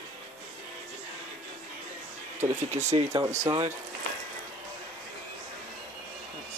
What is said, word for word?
Don't know if you can see it outside.